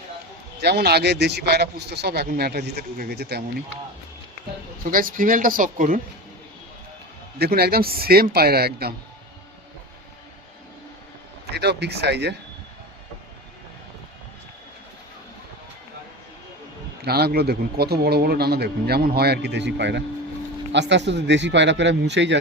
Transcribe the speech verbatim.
যেমন আগে দেশি পায়রা পুষতো সব এখন ম্যাটার্জিতে ঢুকে গেছে তেমনই। সো গাইস ফিমেলটা শক করুন, দেখুন একদম সেম পায়রা একদম, এটাও বিগ সাইজের, ডানাগুলো দেখুন কত বড় বড় ডানা দেখুন, যেমন হয় আর কি দেশি পায়রা। আস্তে আস্তে তো দেশি পায়রা পেরা মুছেই যাচ্ছে।